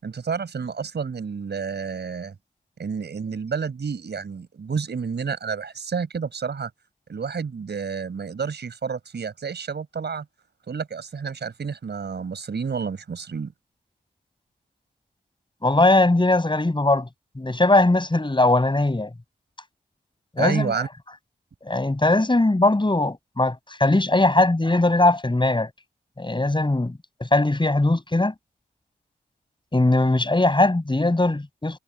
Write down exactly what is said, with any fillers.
انت تعرف ان اصلا ال ان ان البلد دي يعني جزء مننا، انا بحسها كده بصراحة. الواحد آه، ما يقدرش يفرط فيها. تلاقي الشباب طالعة تقول لك اصل احنا مش عارفين احنا مصريين ولا مش مصريين. والله يعني دي ناس غريبة برضو، اللي شبه الناس الأولانية يعني. لازم، ايوه عن- يعني أنت لازم برضو ما تخليش أي حد يقدر يلعب في دماغك. يعني لازم تخلي فيه حدود كده، إن مش أي حد يقدر يدخل